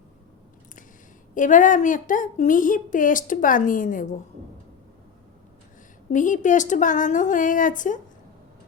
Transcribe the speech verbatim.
এবারে আমি একটা মিহি পেস্ট বানিয়ে নেব। মিহি পেস্ট বানানো হয়ে গেছে।